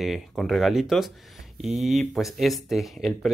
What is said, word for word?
eh, con regalitos. Y pues este, el precio